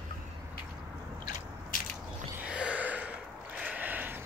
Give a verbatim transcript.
(no speech)